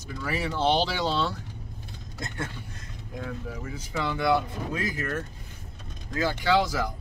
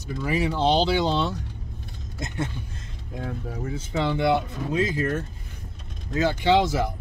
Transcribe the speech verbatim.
It's been raining all day long, and uh, we just found out from Lee here, we got cows out.